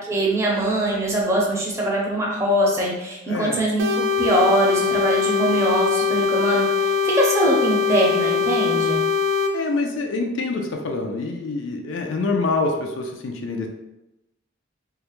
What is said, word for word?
Porque minha mãe, meus avós, meus tios trabalhavam por uma roça, em, em condições muito piores, o trabalho de home office, tô reclamando. Fica essa luta interna, entende? É, mas eu entendo o que você tá falando. E é é normal as pessoas se sentirem de